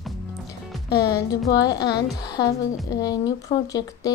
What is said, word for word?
uh, Dubai and have a, a new project. They